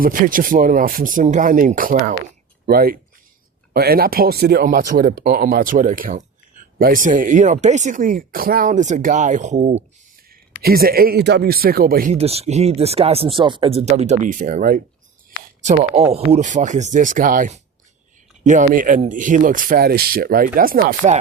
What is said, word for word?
a picture floating around from some guy named Clown, right? And I posted it on my Twitter on my Twitter account, right? Saying, you know, basically, Clown is a guy who he's an A E W sicko, but he dis- he disguised himself as a W W E fan, right? So, about, oh, who the fuck is this guy? You know what I mean? And he looks fat as shit, right? That's not fat.